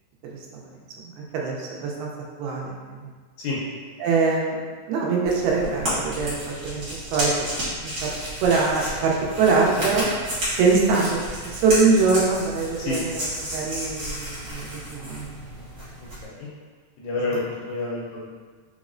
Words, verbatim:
Interessante, insomma, anche adesso è abbastanza attuale, quindi. Ehm, no, mi piacerebbe vedere qualche evento storico in particola particolare, pensando fosse solo un giorno vorrei vedere Sì. magari un un Okay, quindi avere l'opportunità del